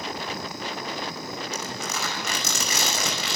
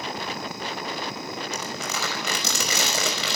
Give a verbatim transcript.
(no speech)